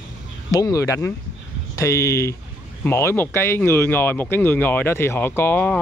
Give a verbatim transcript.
bốn người đánh thì mỗi một cái người ngồi một cái người ngồi đó thì họ có